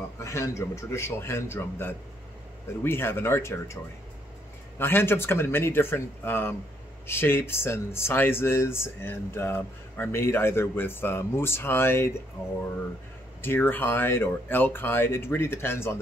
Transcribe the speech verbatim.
a hand drum, a traditional hand drum that, that we have in our territory. Now, hand drums come in many different um, shapes and sizes, and uh, are made either with uh, moose hide or deer hide or elk hide. It really depends on the